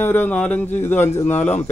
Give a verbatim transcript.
ഒരു നാലഞ്ച് ഇത് അഞ്ച് നാലാമത്തെ